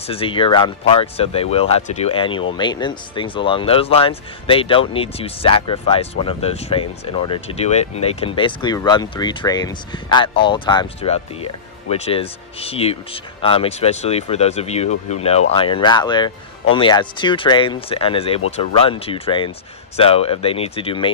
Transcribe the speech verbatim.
This is a year-round park, so they will have to do annual maintenance, things along those lines. They don't need to sacrifice one of those trains in order to do it, and they can basically run three trains at all times throughout the year, which is huge, um, especially for those of you who know Iron Rattler only has two trains and is able to run two trains. So if they need to do maintenance